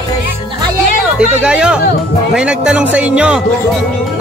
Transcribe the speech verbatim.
Tito Gayo, may nagtanong sa inyo.